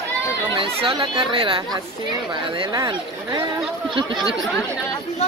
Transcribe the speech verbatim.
Comenzó la carrera, así va adelante.